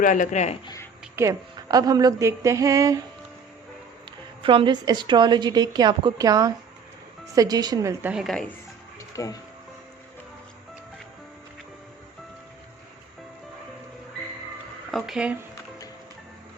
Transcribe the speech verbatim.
बुरा लग रहा है। ठीक है, अब हम लोग देखते हैं फ्रॉम दिस एस्ट्रोलॉजी डेक कि आपको क्या सजेशन मिलता है गाइस। ठीक है, ओके